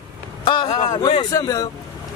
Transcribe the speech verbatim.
Ah, kweli.